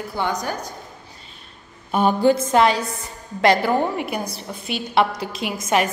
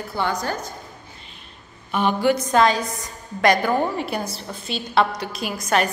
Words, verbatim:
closet. A good size bedroom. You can fit up to king size